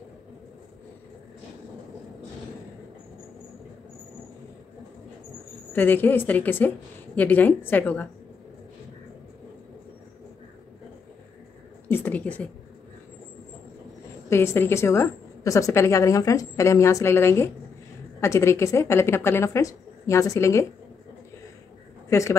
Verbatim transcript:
तो देखिए इस तरीके से ये डिज़ाइन सेट होगा, इस तरीके से। तो ये इस तरीके से होगा। तो सबसे पहले क्या करेंगे हम फ्रेंड्स, पहले हम यहाँ सिलाई लगाएंगे अच्छी तरीके से। पहले पिनअप कर लेना फ्रेंड्स, यहाँ से सिलेंगे, फिर उसके बाद